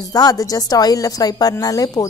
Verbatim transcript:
தான். அது ஜஸ்ட் ஆயிலில் ஃப்ரை பண்ணாலே போதும்.